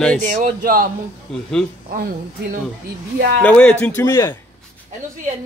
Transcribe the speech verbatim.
Nice. Now wait, to me.